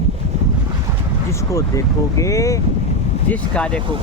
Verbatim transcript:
जिसको देखोगे, जिस कार्य को